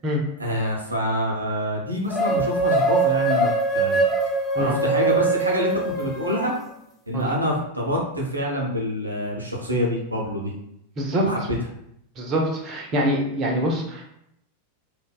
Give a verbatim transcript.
إمم. آآ فدي مثلًا باشوفها ثقافة يعني أنا ات إمم. عرفت حاجة، بس الحاجة اللي أنت كنت بتقولها إن إمم. أنا ارتبطت فعلًا بال بالشخصية دي، بابلو دي، بالضبط، وحبيتها. بالضبط. يعني يعني بُص